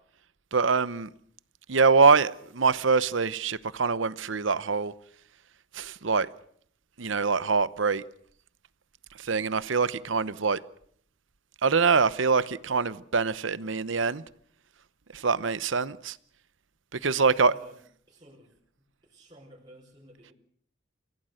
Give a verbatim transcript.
But um, yeah, well, I, my first relationship, I kind of went through that whole, like, you know, like heartbreak thing, and I feel like it kind of like, I don't know, I feel like it kind of benefited me in the end, if that makes sense, because like I. Sort of stronger person.